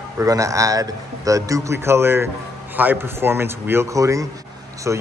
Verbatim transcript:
we're gonna add the Duplicolor high performance wheel coating. So